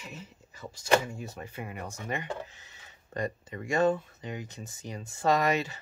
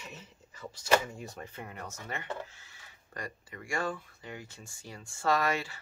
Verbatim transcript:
Okay, it helps to kind of use my fingernails in there. But there we go. There you can see inside.